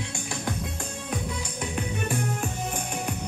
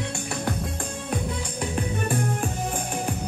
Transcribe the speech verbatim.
(no speech)